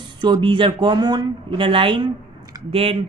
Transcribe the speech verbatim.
So these are common in a line. Then